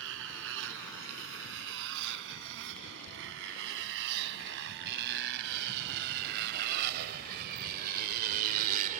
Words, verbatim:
(no speech)